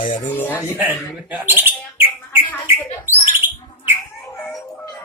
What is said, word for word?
Ayan, ayan.